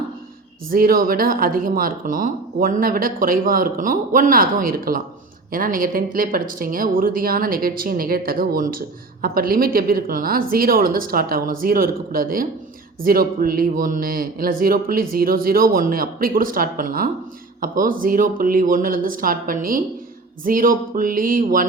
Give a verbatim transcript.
Zero விட அதிகமாக இருக்கணும், ஒன்றை விட குறைவாக இருக்கணும், ஒன்றாகவும் இருக்கலாம். ஏன்னா நீங்கள் டென்த்லேயே படிச்சிட்டிங்க, உறுதியான நிகழ்ச்சியின் நிகழ்த்தகவு ஒன்று. அப்போ லிமிட் எப்படி இருக்கணும்னா ஜீரோவிலேருந்து ஸ்டார்ட் ஆகணும். ஜீரோ இருக்கக்கூடாது, ஜீரோ புள்ளி ஒன்று இல்லை ஜீரோ புள்ளி ஜீரோ ஜீரோ ஒன்று அப்படி கூட ஸ்டார்ட் பண்ணலாம். அப்போது ஜீரோ புள்ளி ஒன்றுலேருந்து ஸ்டார்ட் பண்ணி ஜீரோ புள்ளி ஒன்